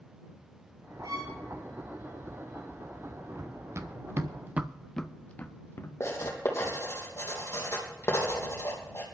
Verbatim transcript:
(no speech)